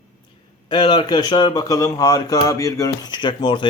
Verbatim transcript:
Evet arkadaşlar, bakalım harika bir görüntü çıkacak mı ortaya?